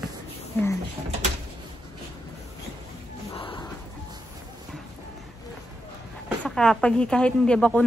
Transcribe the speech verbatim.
Yan. Saka pag kahit hindi bakuna